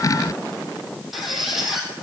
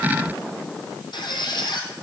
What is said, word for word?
(no speech)